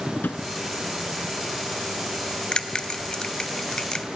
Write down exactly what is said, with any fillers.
(no speech)